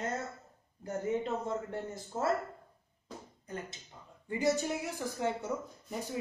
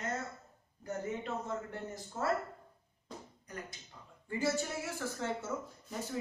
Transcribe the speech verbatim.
the rate of work done is called electric power. Video अच्छी लगी हो subscribe करो. नेक्स्ट